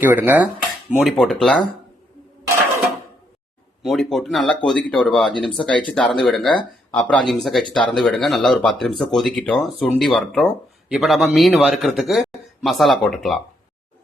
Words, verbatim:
விடுங்க. மூடி போட்டுக்கலாம். மூடி போட்டு நல்லா கொதிக்கிட்டு ஒரு அஞ்சு நிமிஷம் கழிச்சு திறந்து விடுங்க. அப்புறம் அஞ்சு நிமிஷம் கழிச்சு திறந்து விடுங்க. நல்லா ஒரு பத்து நிமிஷம் கொதிக்கிட்டோம், சுண்டி வரட்டும். இப்ப நம்ம மீன் வறுக்கிறதுக்கு மசாலா போட்டுக்கலாம்.